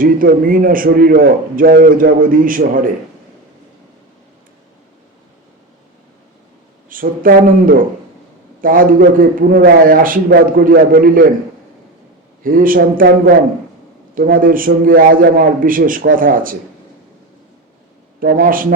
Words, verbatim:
ধৃত মীন শরীর জয় জগদীশ হরে। সত্যানন্দ তাদিগকে পুনরায় আশীর্বাদ করিয়া বলিলেন, হে সন্তানগণ, তোমাদের সঙ্গে আজ আমার বিশেষ কথা আছে। প্রমাস